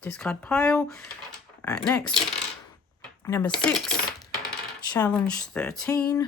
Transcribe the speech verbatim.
discard pile. All right, next. Number six, challenge thirteen.